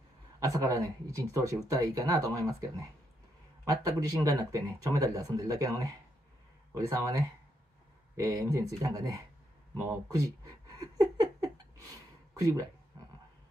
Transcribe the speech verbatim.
朝からね、一日通して打ったらいいかなと思いますけどね。全く自信がなくてね、ちょめだりで遊んでるだけのね、おじさんはね、えー、店に着いたんがね、もうくじ。くじぐらい。